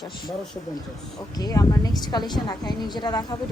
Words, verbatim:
বারোশো পঞ্চাশ। ওকে, আমরা নেক্সট কালেকশন দেখাই, যেটা দেখাবো